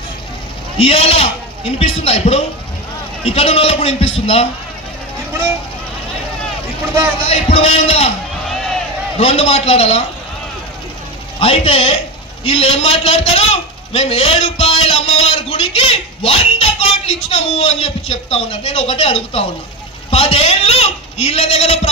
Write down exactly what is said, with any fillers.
ఇవాళ వినిపిస్తుందా? ఇప్పుడు ఇక్కడ ఉన్న వాళ్ళకు కూడా వినిపిస్తుందా? ఇప్పుడు ఇప్పుడు బాగుందా? ఇప్పుడు బాగుందా? రెండు మాట్లాడాలా? అయితే వీళ్ళు ఏం మాట్లాడతారు? మేము ఏడు రూపాయల అమ్మవారి గుడికి వంద కోట్లు ఇచ్చినాము అని చెప్పి చెప్తా ఉన్నారు. నేను ఒకటే అడుగుతా ఉన్నా, పదేళ్ళు వీళ్ళ దగ్గర